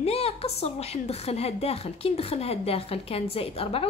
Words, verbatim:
ناقص نروح ندخلها الداخل. كي ندخلها الداخل كانت زائد أربعة